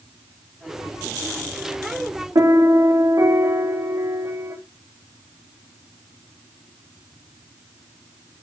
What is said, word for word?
(no speech)